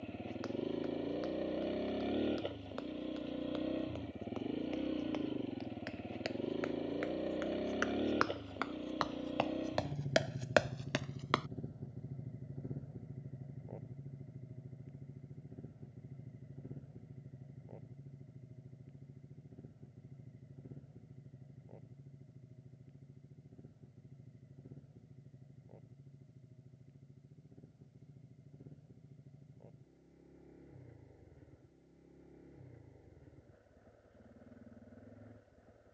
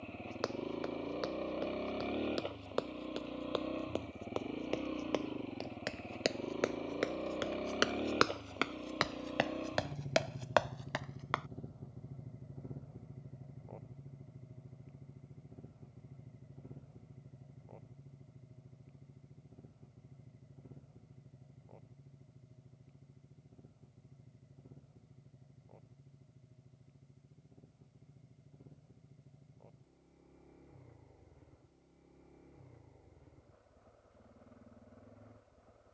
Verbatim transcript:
(no speech)